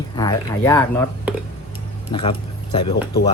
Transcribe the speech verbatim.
หาหายากน็อตนะครับใส่ไปหกตัว